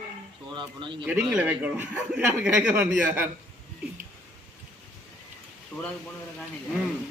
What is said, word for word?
soda போனா நீங்க கெடிங்கல வைக்கணும் கேட்க வேண்டியா சோடாக்கு போனவர காணல